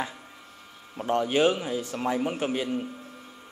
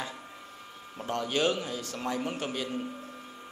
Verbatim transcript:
một đò dướng thì sớm mai muốn có miền